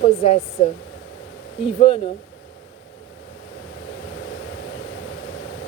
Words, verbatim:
possess even